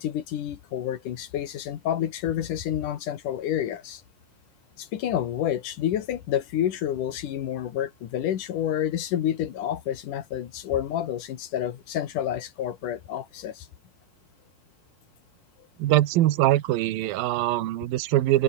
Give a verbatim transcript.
connectivity, co-working spaces, and public services in non-central areas. Speaking of which, do you think the future will see more work village or distributed office methods or models instead of centralized corporate offices? That seems likely. Um, distributed